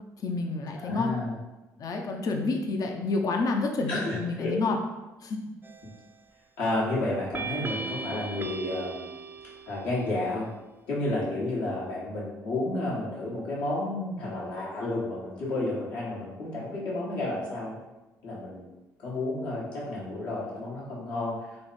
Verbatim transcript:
thì mình lại thấy ngon. À. Đấy, còn chuẩn vị thì lại nhiều quán làm rất chuẩn vị thì mình lại thấy ngon. À, như vậy bạn cảm thấy là mình có phải là người, ờ, à, gan dạ hông? Giống như là, kiểu như là, bạn mình muốn, a, mình thử một cái món thật là lạ lùng mà mình chưa bao giờ mình ăn mà mình cũng chẳng biết cái món đó ra làm sao, là mình có muốn, ơ, chấp nhận rủi ro là cái món đó không ngon